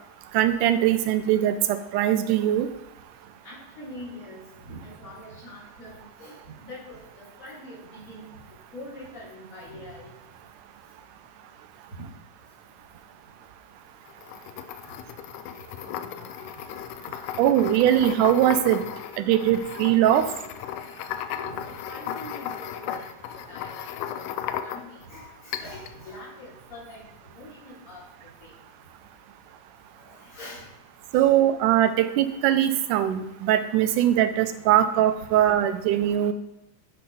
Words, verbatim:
content recently that surprised you? Actually, yes. I saw a chapter that was described as being co-written by A I. Oh, really? How was it? Did it feel off? It was surprisingly good. The dialogue was clunky, but it lacked a certain emotional arc, I say. So, uh, technically sound, but missing that uh, spark of uh, genuine